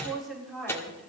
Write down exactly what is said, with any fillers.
horse and cart